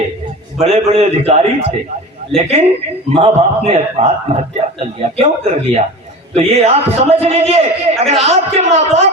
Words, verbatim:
बड़े बड़े अधिकारी थे, लेकिन माँ बाप ने आत्महत्या कर लिया। क्यों कर लिया? तो ये आप समझ लीजिए, अगर आपके माँ बाप